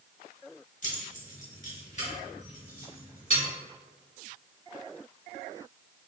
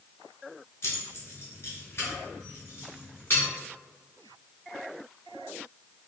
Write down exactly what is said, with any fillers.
(no speech)